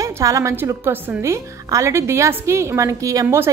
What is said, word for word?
చాలా మంచి లుక్ వస్తుంది. ఆల్రెడీ దియాస్ కి మనకి ఎంబోస్